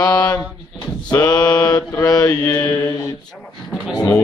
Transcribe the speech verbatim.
să trăiți.